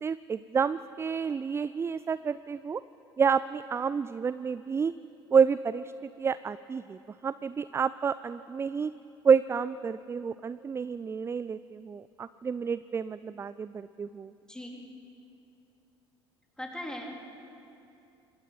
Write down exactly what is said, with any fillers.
सिर्फ़ एग्ज़ाम्स के लिए ही ऐसा करते हो या अपनी आम जीवन में भी कोई भी परिस्थितियाँ आती हैं, वहाँ पे भी आप अंत में ही कोई काम करते हो, अंत में ही निर्णय लेते हो, आखिरी मिनट पे मतलब आगे बढ़ते हो? जी, पता है